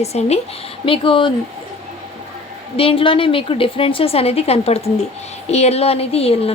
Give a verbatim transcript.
చేసండి. మీకు దీంట్లోనే మీకు డిఫరెన్సెస్ అనేది కనపడుతుంది. ఈ ఎల్లో అనేది ఎల్లో